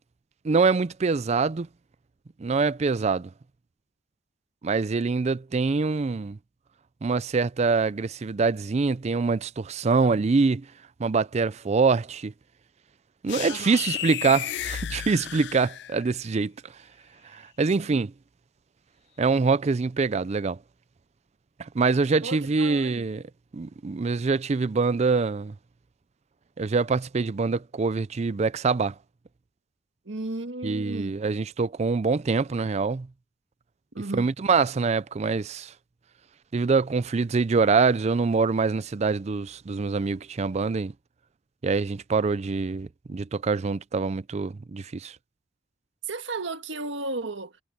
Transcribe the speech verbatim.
Não é muito pesado, não é pesado, mas ele ainda tem um, uma certa agressividadezinha, tem uma distorção ali, uma bateria forte. Não é difícil explicar, difícil explicar é desse jeito. Mas enfim, é um rockzinho pegado, legal. Mas eu já tive, mas eu já tive banda, eu já participei de banda cover de Black Sabbath, Hum, e a gente tocou um bom tempo, na real, e foi uhum. muito massa na época, mas devido a conflitos aí de horários, eu não moro mais na cidade dos, dos meus amigos que tinha banda, e, e aí a gente parou de, de tocar junto, tava muito difícil. Você falou que o